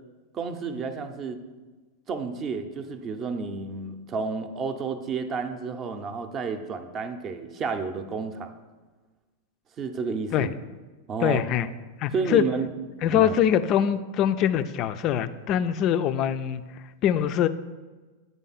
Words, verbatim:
公司比较像是中介，就是比如说你从欧洲接单之后，然后再转单给下游的工厂，是这个意思？对，哦、对，哎、嗯，所以你们你说是一个中中间的角色，但是我们并不是